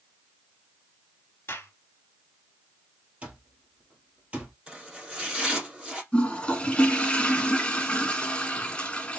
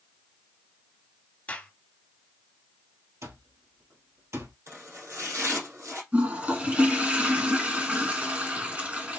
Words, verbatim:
(no speech)